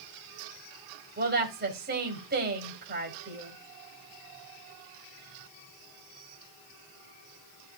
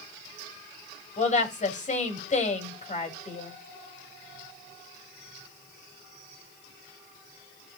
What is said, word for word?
Well, that's the same thing, cried Felix.